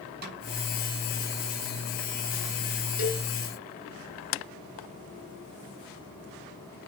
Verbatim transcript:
(no speech)